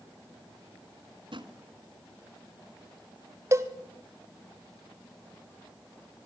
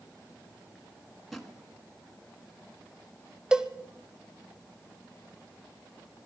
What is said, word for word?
(no speech)